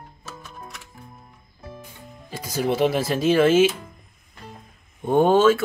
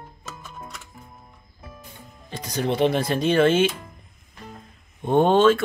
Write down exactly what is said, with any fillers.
Este es el botón de encendido y... ¡Uy!